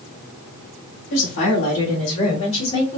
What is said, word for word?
There's a fire lighted in his room, and she's making